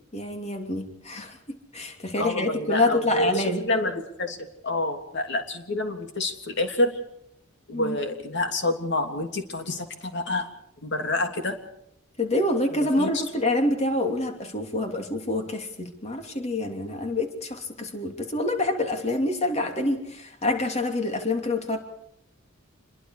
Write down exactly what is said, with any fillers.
يا عيني يا ابني. تخيلي اه حياتك والله، كلها لا تطلع وتشوفيه اعلان. لما بيكتشف، اه لا لا تشوفيه لما بيكتشف في الاخر، مم. ولا صدمه وانتي بتقعدي ساكته بقى ومبرقه كده. تصدقي والله كذا مره شفت مفيش. الاعلان بتاعه واقول هبقى اشوفه هبقى اشوفه واكسل، ما اعرفش ليه يعني. انا انا بقيت شخص كسول، بس والله بحب الافلام، نفسي ارجع تاني، ارجع شغفي للافلام كده واتفرج.